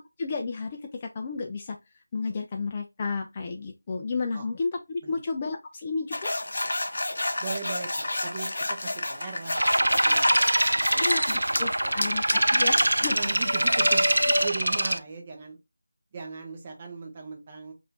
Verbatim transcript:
juga di hari ketika kamu nggak bisa mengajarkan mereka kayak gitu. Gimana, Oh, mungkin tertarik mau baik. coba opsi ini juga? Boleh boleh, Kak. Jadi kita kasih PR lah begitu ya, contohnya Iya, misalkan betul sekali, untuk PR ya. heeh, jadi tugas di rumah lah ya, jangan jangan misalkan mentang-mentang